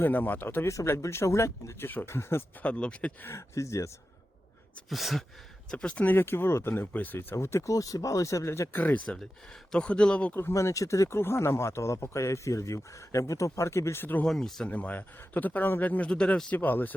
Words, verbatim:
наматав. Тобі що, блядь, більше гулять? Чи що? Спадло, блядь, піздець. Це просто, це просто ні в які ворота не вписується. Утекло, сібалося, блядь, як криса, блядь. То ходила вокруг мене чотири круга наматувала, поки я ефір вів. Як будто в парку більше другого місця немає. То тепер воно, блядь, між дерев сібалося.